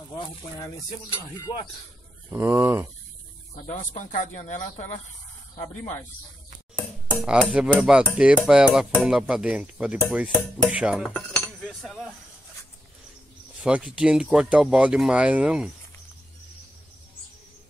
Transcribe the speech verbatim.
Agora vou pôr ela em cima de uma rigota. Hum. Pra dar umas pancadinhas nela pra ela abrir mais. Ah, você vai bater pra ela afundar pra dentro, pra depois puxar, né? Pra mim ver se ela... Só que tinha de cortar o balde mais, não?